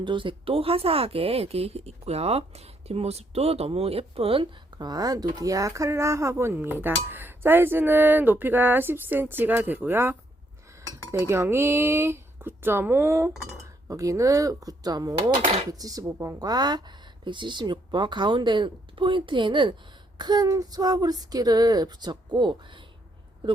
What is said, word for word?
전조색도 화사하게 이렇게 있고요. 뒷모습도 너무 예쁜 그러한 누디아 칼라 화분입니다. 사이즈는 높이가 십 센티미터가 되고요. 내경이 구 점 오, 여기는 구 점 오, 백칠십오 번과 백칠십육 번 가운데 포인트에는 큰 스와로브스키를 붙였고